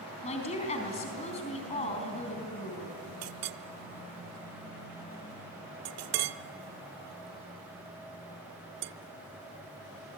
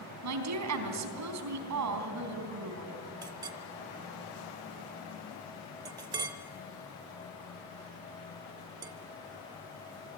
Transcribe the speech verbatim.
My dear Emma, suppose we all live in a room.